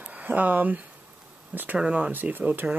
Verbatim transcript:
Um, let's turn it on, see if it will turn on.